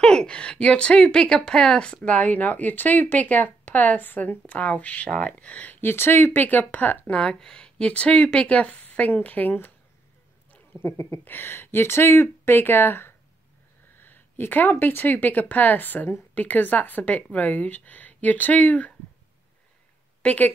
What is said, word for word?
You're too big a person. No, you're not. You're too big a person. Oh, shite. You're too big a per... No. You're too big a thinking. You're too big a... You can't be too big a person because that's a bit rude. You're too big a